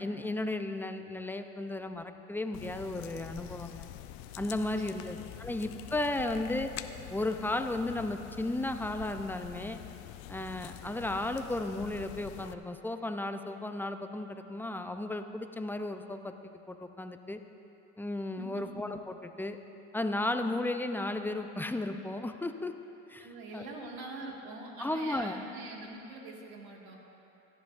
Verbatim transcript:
என் என்னுடைய ந லைஃப் வந்து அதெல்லாம் மறக்கவே முடியாத ஒரு அனுபவங்க. அந்த மாரி இருந்தது. ஆனா இப்ப வந்து ஒரு ஹால் வந்து நம்ம சின்ன ஹாலா இருந்தாலுமே, அ அதில ஆளுக்கு ஒரு மூலையில போய் உட்காந்துருப்போம். சோஃபா நாலு சோஃபா நாலு பக்கமும் கிடக்குமா, அவங்களுக்கு புடிச்ச மாரி ஒரு சோஃபா தூக்கி போட்டு உட்காந்துட்டு, ம் ஒரு ம்ஹ்ம். ஃபோன போட்டுட்டு, அது நாலு மூலையிலயும் நாலு பேர் உட்கார்ந்துருப்போம். அ. எல்லாரும் ஒண்ணா தான் இருப்போம். ஆனா ஆமா. யாருமே நமக்குள்ள பேசிக்க மாட்டோம்.